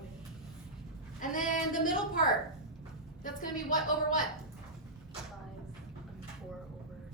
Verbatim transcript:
And then the middle part, that's going to be what over what?